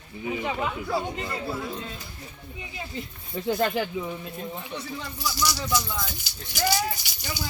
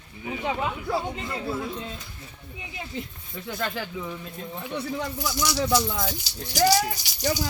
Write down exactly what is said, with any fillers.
Monsieur, j'achète le métier. Attends, c'est nous, nous, nous, nous,